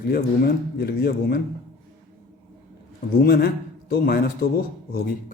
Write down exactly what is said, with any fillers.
लिया वुमेन, ये लिख दिया वुमेन, वुमेन है तो माइनस तो वो होगी।